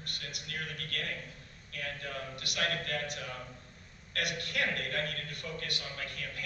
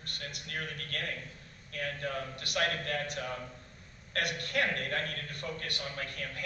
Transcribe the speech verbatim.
since near the beginning, and um, decided that um, as a candidate I needed to focus on my campaign.